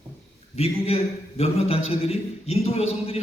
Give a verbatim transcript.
미국의 몇몇 단체들이 인도 여성들이